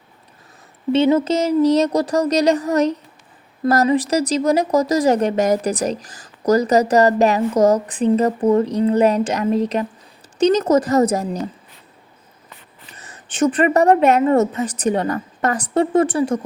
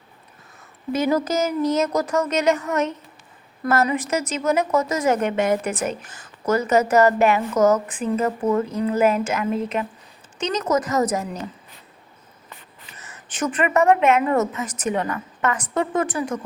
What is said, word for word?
বিনুকে নিয়ে কোথাও গেলে হয়। মানুষটার জীবনে কত জায়গায় বেড়াতে যায়, Kolkata, Bangkok, Singapore, England, America, তিনি কোথাও যাননি। শুভ্রর বাবার বেড়ানোর অভ্যাস ছিল না, পাসপোর্ট পর্যন্ত